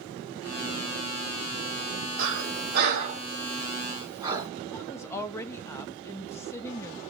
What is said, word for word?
Already up and sitting